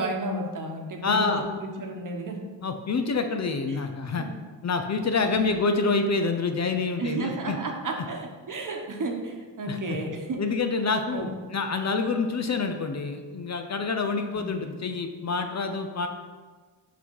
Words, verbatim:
Join అవ్వద్దా? అంటే ఆ! ముందు ఫ్యూచర్ ఉండేదిగా. ఆ! ఫ్యూచర్ ఎక్కడిది? నాకు అహా! నా ఫ్యూచరే అగమ్య గోచరం అయిపోయేది అందులో జాయిన్ అయ్యుంటే. ఓకే. ఎందుకంటే నాకు నా ఆ నలుగురిని చూసాననుకోండి, ఇంక గడగడ వణికిపోతుంటుంది చెయ్యి. మాట రాదు, పా